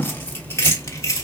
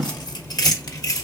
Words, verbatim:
(no speech)